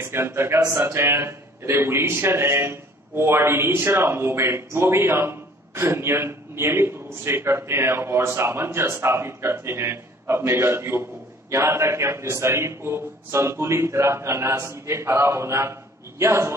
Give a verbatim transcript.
इसके अंतर्गत such and revolution and coordination of movement, जो भी हम नियमित रूप से करते हैं और सामंजस्य स्थापित करते हैं अपने गतियों को, यहाँ तक कि अपने शरीर को संतुलित रखना, सीधे खड़ा होना, यह जो